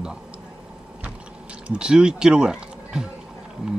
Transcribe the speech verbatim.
じゅういちキロぐらい。うん